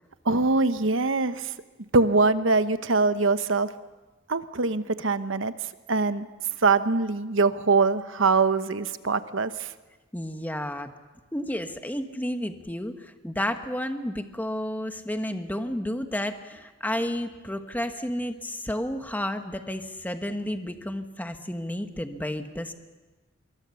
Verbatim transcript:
Oh, yes. The one where you tell yourself, I'll clean for ten minutes, and suddenly your whole house is spotless. Yeah, yes, I agree with you. That one, because when I don't do that, I procrastinate so hard that I suddenly become fascinated by it. The